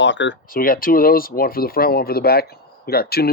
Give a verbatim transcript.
locker. So we got two of those, one for the front, one for the back. We got two new